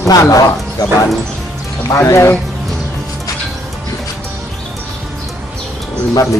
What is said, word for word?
นั่นแหละกับบานกับบานใหญ่บ้านนี้